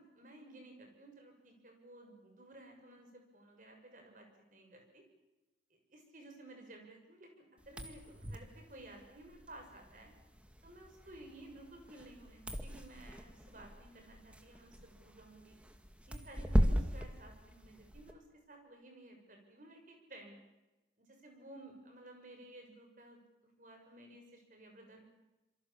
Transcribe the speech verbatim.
मैं ये नहीं करती हूँ, चलो ठीक है, वो दूर है तो मैं उनसे फ़ोन वगैरह पे ज़्यादा बातचीत नहीं करती। इ इस चीज़ों से मैं रिज़र्व रहती हूँ, लेकिन अगर मेरे को घर पे कोई आता है या मेरे पास आता है, तो मैं उसको ये बिल्कुल फ़ील नहीं होने देती कि मैं उससे बात नहीं करना चाहती या मैं उससे दूर रहूँगी। ये सारी चीज़ें मैं उसको एहसास नहीं होने देती, मैं उसके साथ वही बिहेव करती हूँ लाइक एक फ्रेंड। जैसे वो मतलब मेरी एज ग्रुप का हुआ तो मेरी सिस्टर या ब्रदर